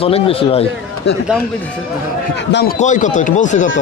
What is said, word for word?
অনেক বেশি ভাই। দাম কই দিচ্ছে? দাম কয় কত? একটু বলছে কত?